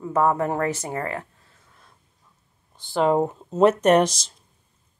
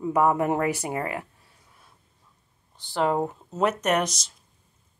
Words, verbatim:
Bobbin Racing area. So with this,